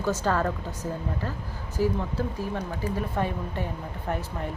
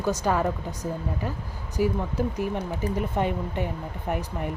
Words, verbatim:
ఇంకో స్టార్ ఒకటి వస్తుంది అనమాట. సో ఇది మొత్తం థీమ్ అనమాట. ఇందులో ఫైవ్ ఉంటాయి అన్నమాట, ఫైవ్ స్మైల్స్.